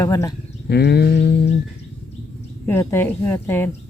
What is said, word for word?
เพิ่นน่ะอืมเหือเตะเหือเตน